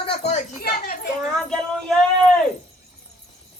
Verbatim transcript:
कहाँ गेलो ये